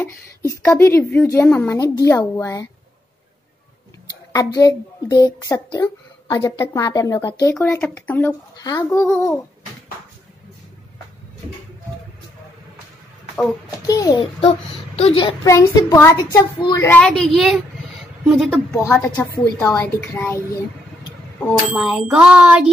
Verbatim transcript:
इसका भी रिव्यू जो है मम्मा ने दिया हुआ है, आप जो देख सकते हो। और जब तक वहां पे हम लोग का केक हो रहा है तब तक हम लोग भागो। ओके तो तो जो फ्रेंड्स से बहुत अच्छा फूल रहा है, देखिए मुझे तो बहुत अच्छा फूलता हुआ दिख रहा है ये। Oh my God.